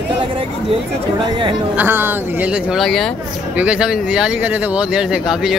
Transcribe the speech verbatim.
ऐसा लग रहा है कि जेल से छोड़ा गया है लोग। हाँ, जेल से छोड़ा गया है क्योंकि सब इंतजार ही कर रहे थे बहुत देर से, काफी